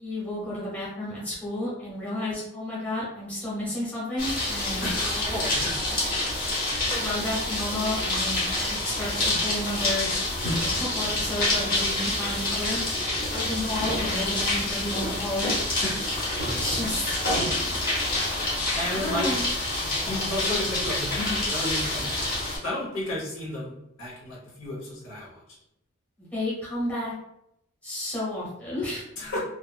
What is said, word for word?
he will go to the bathroom at school and realize, oh my God, I'm still missing something. And the run back to normal and then start to pull another couple episodes of the Green Time here. I can call it or whatever you want to call it. It's just. And like, I don't think I've seen them act in like the few episodes that I watched. They come back so often.